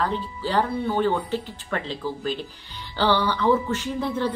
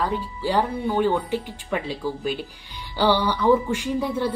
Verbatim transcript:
ಯಾರಿಗೆ ಯಾರನ್ನ ನೋಡಿ ಹೊಟ್ಟೆ ಕಿಚ್ಚು ಪಡ್ಲಿಕ್ಕೆ ಹೋಗ್ಬೇಡಿ. ಅವ್ರು ಖುಷಿಯಿಂದ ಇದ್ರೆ